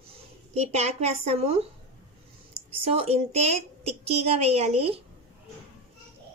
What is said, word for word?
ఈ ప్యాక్ వేస్తాము. సో ఇంతే థిక్కీగా వేయాలి.